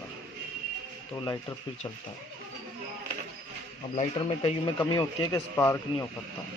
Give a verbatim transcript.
तो लाइटर फिर चलता है। अब लाइटर में कई में कमी होती है कि स्पार्क नहीं हो पाता।